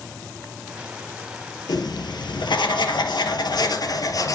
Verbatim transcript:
(no speech)